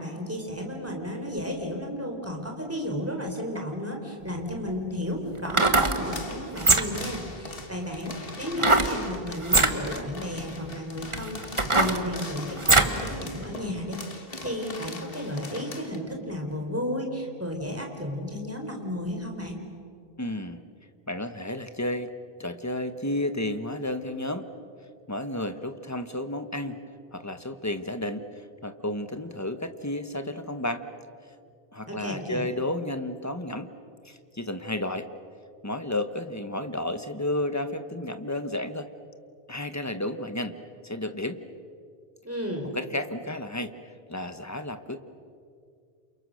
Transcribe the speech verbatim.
Bạn chia sẻ với mình á, nó dễ hiểu lắm luôn, còn có cái ví dụ rất là sinh động nữa, làm cho mình hiểu rõ hơn bạn nha. Vậy bạn, nếu như ở nhà một mình bạn bè hoặc là người thân thì ở nhà đi, thì bạn có cái gợi ý cái hình thức nào vừa vui vừa dễ áp dụng cho nhóm đông người hay không bạn? Ừm, bạn có thể là chơi trò chơi chia tiền hóa đơn theo nhóm. Mỗi người rút thăm số món ăn hoặc là số tiền giả định và cùng tính thử cách chia sao cho nó công bằng. Hoặc Ok là ok. chơi đố nhanh toán nhẩm, chia thành hai đội. Mỗi lượt á, thì mỗi đội sẽ đưa ra phép tính nhẩm đơn giản thôi. Ai trả lời đúng và nhanh sẽ được điểm. Một cách Ừm. khác cũng khá là hay là giả lập cửa